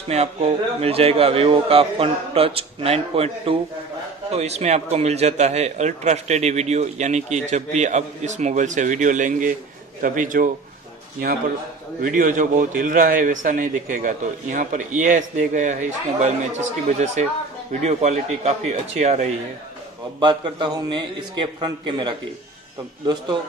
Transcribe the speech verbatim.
इसमें आपको मिल जाएगा वीवो का fun touch nine point two. तो इसमें आपको मिल जाता है अल्ट्रा स्टेडी वीडियो, यानी कि जब भी आप इस मोबाइल से वीडियो लेंगे तभी जो यहाँ पर वीडियो जो बहुत हिल रहा है वैसा नहीं दिखेगा। तो यहाँ पर ई ए एस दिया गया है इस मोबाइल में, जिसकी वजह से वीडियो क्वालिटी काफ़ी अच्छी आ रही है। अब बात करता हूँ मैं इसके फ्रंट कैमरा की। तो दोस्तों